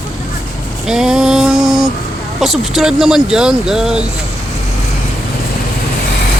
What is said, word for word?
And pa-subscribe naman dyan guys.